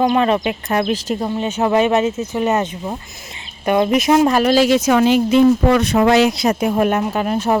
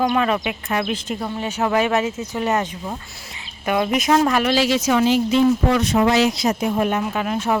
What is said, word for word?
আমার অপেক্ষা, বৃষ্টি কমলে সবাই বাড়িতে চলে আসব। তো ভীষণ ভালো লেগেছে, অনেক দিন পর সবাই একসাথে হলাম, কারণ সব